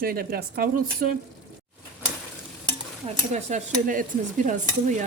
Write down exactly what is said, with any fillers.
Şöyle biraz kavrulsun. Arkadaşlar şöyle etimiz biraz sıvı yağ.